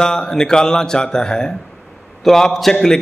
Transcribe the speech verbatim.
निकालना चाहता है तो आप चेक